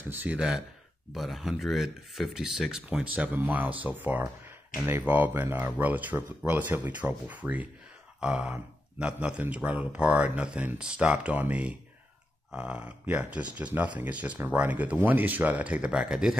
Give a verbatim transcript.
can see that, but one hundred fifty-six point seven miles so far, and they've all been uh, relative, relatively trouble-free. Uh, not, nothing's rattled apart, nothing stopped on me. Uh, yeah, just, just nothing. It's just been riding good. The one issue, I, I take that back, I did have